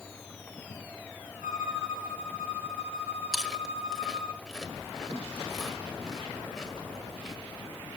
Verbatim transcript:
(no speech)